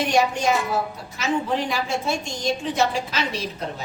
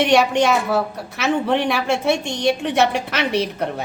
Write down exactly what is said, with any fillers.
આપણી આ ખાનું ભરીને આપણે થઈ હતી એટલું જ આપણે ખાંડ એડ કરવા